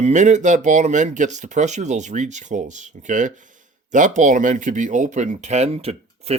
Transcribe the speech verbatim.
The minute that bottom end gets the pressure, those reeds close, okay? That bottom end could be open ten to fifteen